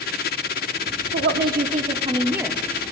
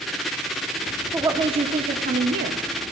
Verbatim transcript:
But what made you think of coming here?